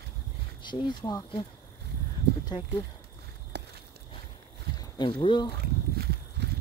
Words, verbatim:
She's walking protected and real